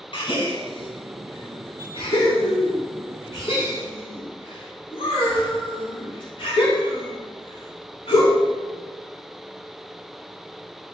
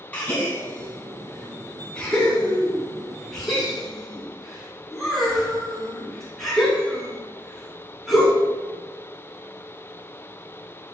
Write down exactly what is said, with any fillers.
(no speech)